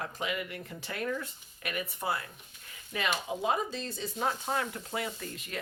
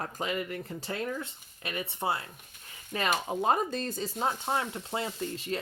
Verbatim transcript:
I plant it in containers, and it's fine. Now, a lot of these, it's not time to plant these yet.